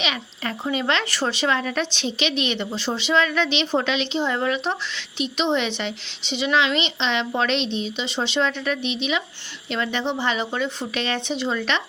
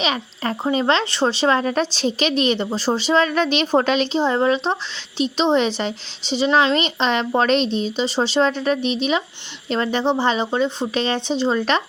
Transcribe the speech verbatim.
এখন এবার সর্ষে বাটাটা ছেঁকে দিয়ে দেবো। সর্ষে বাটাটা দিয়ে ফোটালে কী হয় বলো তো, তিতো হয়ে যায়, সেজন্য আমি পরেই দিই। তো সর্ষে বাটাটা দিয়ে দিলাম। এবার দেখো ভালো করে ফুটে গেছে ঝোলটা।